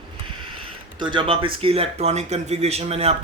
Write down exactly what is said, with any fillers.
तो जब आप इसकी इलेक्ट्रॉनिक कॉन्फ़िगरेशन मैंने आप